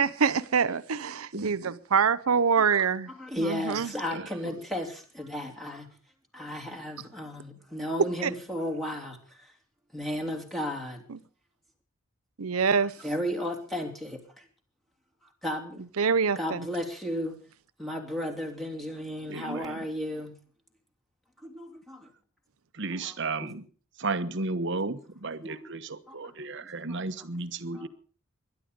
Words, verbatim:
He's a powerful warrior. Yes, mm-hmm. I can attest to that. I I have um, known him for a while. Man of God. Yes. Very authentic. God, Very authentic. God bless you, my brother Benjamin. How are you? Please, um, fine, doing well by the grace of God. Yeah, nice to meet you here.